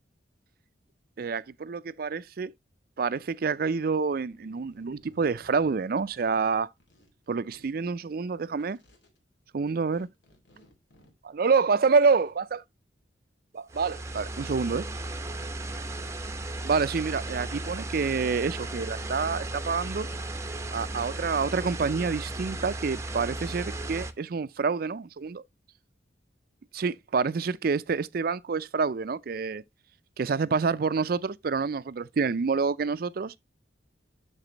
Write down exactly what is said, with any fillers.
Eh, aquí por lo que parece, parece que ha caído en, en un, en un tipo de fraude, ¿no? O sea, por lo que estoy viendo un segundo, déjame. Un segundo, a ver. Manolo, pásamelo, pasa. Va, vale, vale, un segundo, ¿eh? Vale, sí, mira, aquí pone que eso, que la está, está pagando a, a, otra, a otra compañía distinta que parece ser que es un fraude, ¿no? Un segundo. Sí, parece ser que este, este banco es fraude, ¿no? Que, que se hace pasar por nosotros, pero no nosotros. Tiene el mismo logo que nosotros